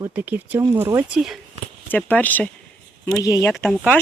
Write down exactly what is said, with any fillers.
Ось такі в цьому році. Це перше моє, як там кажуть,